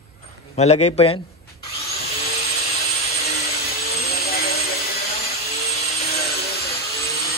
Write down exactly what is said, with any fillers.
Malagay pa yan?